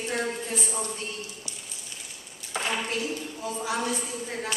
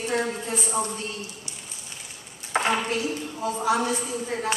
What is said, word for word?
Because of the campaign of Amnesty International.